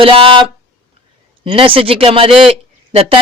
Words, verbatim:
نسج کې مده د